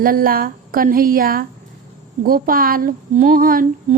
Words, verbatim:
Lalla, Kanhaiya, Gopal, Mohan,